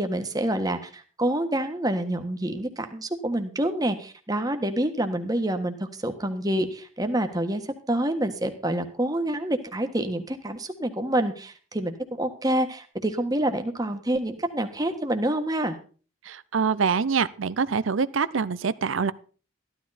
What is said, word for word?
Giờ mình sẽ, gọi là, cố gắng, gọi là, nhận diện cái cảm xúc của mình trước nè, đó, để biết là mình bây giờ mình thực sự cần gì, để mà thời gian sắp tới mình sẽ, gọi là, cố gắng để cải thiện những cái cảm xúc này của mình, thì mình thấy cũng ô kê. Vậy thì không biết là bạn có còn thêm những cách nào khác cho mình nữa hông ha? Ờ, và á nha, bạn có thể thử cái cách là mình sẽ tạo lập